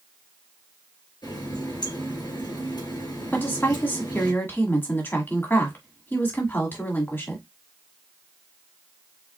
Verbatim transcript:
But despite his superior attainments in the tracking craft, he was compelled to relinquish it.